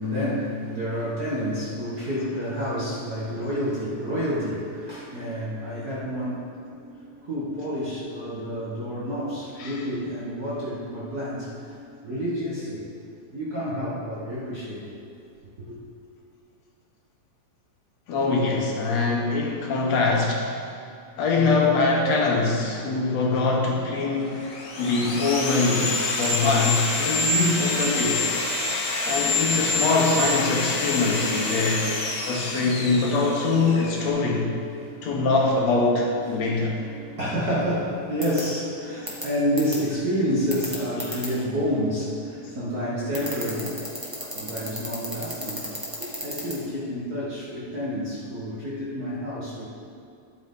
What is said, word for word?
Then there are tenants who treat the house like royalty. Royalty, and I had one who polished uh, the doorknobs daily and watered my plants religiously. You can't help but appreciate it. Oh, yes, and in contrast, I have had tenants who forgot to clean the oven for months and we forgot it. And it's a small science experiment in there, frustrating but also a story to laugh about later. Yes, and these experiences uh, create bonds, sometimes temporary, sometimes long lasting. I still keep in touch with tenants who treated my house with